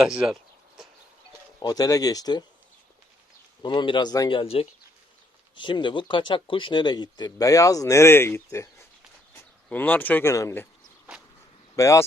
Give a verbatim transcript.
Arkadaşlar otele geçti. Ama birazdan gelecek. Şimdi bu kaçak kuş nereye gitti? Beyaz nereye gitti? Bunlar çok önemli. Beyaz